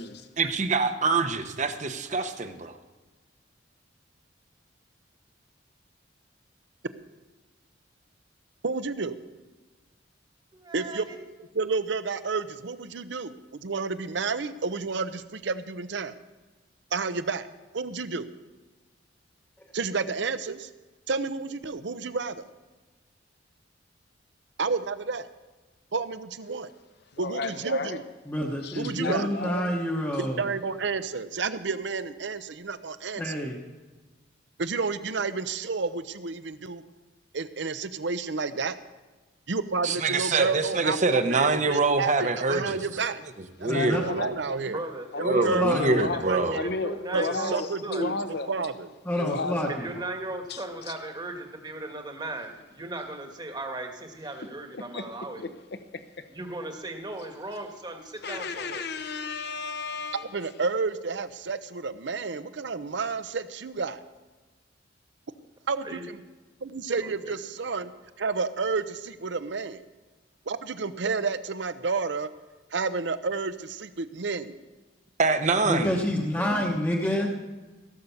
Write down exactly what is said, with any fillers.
And she got urges. That's disgusting, bro. What would you do? If your, your little girl got urges, what would you do? Would you want her to be married, or would you want her to just freak every dude in town behind your back? What would you do? Since you got the answers, tell me, what would you do? What would you rather? I would rather that. Call me what you want. But what would you do? Brother, what would you rather? Nine-year-old. You ain't gonna answer. See, I can be a man and answer. You're not gonna answer. Because hey. you don't. You're not even sure what you would even do in, in a situation like that. You would probably. This nigga said. This nigga said a nine-year-old having urges. Your back. That's weird. Out here. Weird, bro. Hold on, if your nine-year-old son was having urges to be with another man, you're not going to say, all right, since he having urges, I'm going to allow it. You're going to say, no, it's wrong, son. Sit down somewhere. Having an urge to have sex with a man? What kind of mindset you got? How would you, how would you say if your son have an urge to sleep with a man? Why would you compare that to my daughter having an urge to sleep with men? At nine. Because she's nine, nigga.